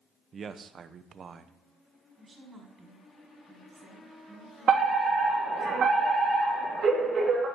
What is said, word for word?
Yes, I replied. You shall not be, he said.